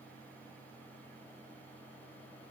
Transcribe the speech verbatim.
(no speech)